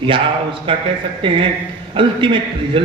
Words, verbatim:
या उसका कह सकते हैं अल्टीमेट रिजल्ट